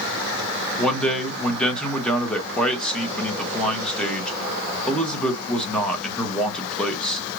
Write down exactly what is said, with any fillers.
One day, when Denton went down to that quiet seat beneath the flying stage, Elizabeth was not in her wonted place.